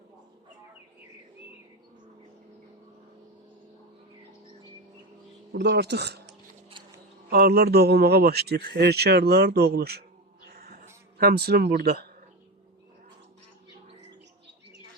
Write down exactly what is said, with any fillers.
Burada artıq arılar doğulmağa başlayıb. Erkək arılar doğulur. Həmçinin burada